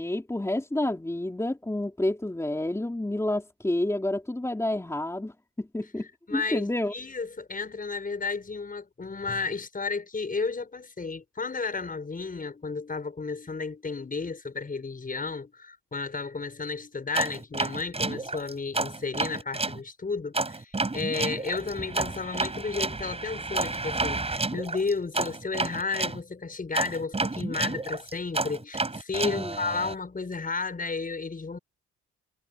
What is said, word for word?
E pro resto da vida com o preto velho, me lasquei, agora tudo vai dar errado. Mas Entendeu? isso entra, na verdade, em uma, uma história que eu já passei. Quando eu era novinha, quando eu estava começando a entender sobre a religião, quando eu estava começando a estudar, né, que minha mãe começou a me inserir na parte do estudo, é, eu também pensava muito do jeito que ela pensou, tipo assim, meu Deus, se eu errar, eu vou ser castigada, eu vou ficar queimada para sempre. Se eu falar uma coisa errada, eu- eles vão